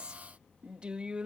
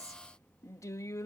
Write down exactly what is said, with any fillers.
Do you